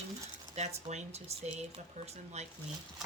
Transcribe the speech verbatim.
That's going to save a person like me.